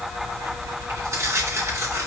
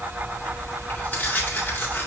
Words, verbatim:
(no speech)